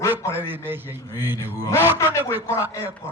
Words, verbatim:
wekola ebimehya moto ne gwekola ekora